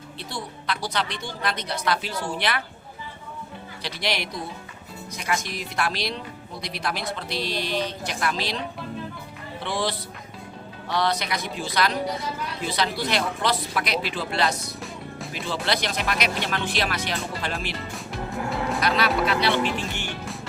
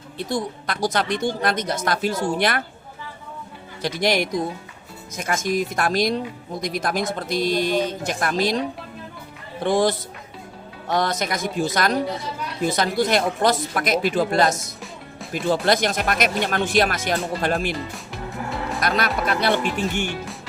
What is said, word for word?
Itu takut sapi itu nanti nggak stabil suhunya, jadinya yaitu saya kasih vitamin, multivitamin seperti injektamin, terus uh, saya kasih biosan. Biosan itu saya oplos pakai B dua belas. B dua belas yang saya pakai punya manusia, masih nokobalamin, karena pekatnya lebih tinggi.